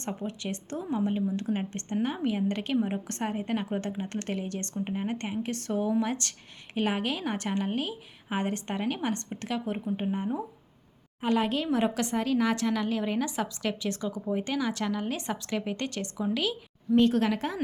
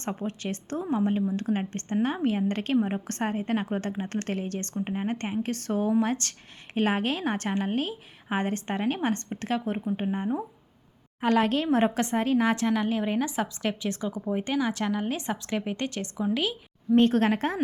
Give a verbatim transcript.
Support చేస్తూ మమ్మల్ని ముందుకు నడిపిస్తున్న మీ అందరికీ మరొకసారి అయితే నా కృతజ్ఞతలు తెలియజేసుకుంటున్నాను. Thank you so much. ఇలాగే నా ఛానల్ని ఆదరిస్తారని మనస్ఫూర్తిగా కోరుకుంటున్నాను. అలాగే మరొక్కసారి నా ఛానల్ని ఎవరైనా సబ్స్క్రైబ్ చేసుకోకపోతే నా ఛానల్ని సబ్స్క్రైబ్ అయితే చేసుకోండి. మీకు గనక